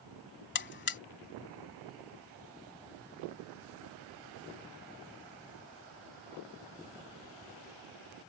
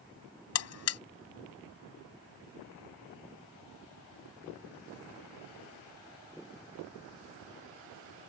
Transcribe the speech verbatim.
(no speech)